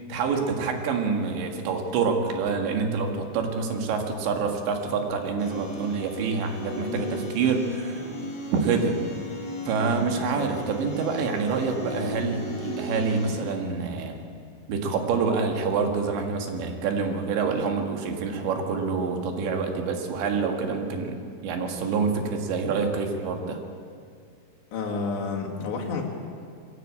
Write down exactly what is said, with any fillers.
تحاول تتحكم في توترك، لان انت لو توترت مثلا مش هتعرف تتصرف، مش هتعرف تفكر، لان زي ما بنقول هي فيها حاجات محتاجه تفكير كده. فمش عارف، طب انت بقى يعني رايك بقى، هل الاهالي مثلا بيتقبلوا بقى الحوار ده زي ما احنا مثلا بنتكلم وكده، ولا هم بيبقوا شايفين الحوار كله تضييع وقت بس؟ وهل لو كده ممكن يعني نوصل لهم الفكره ازاي؟ رايك كيف في الحوار ده؟ آه، هو احنا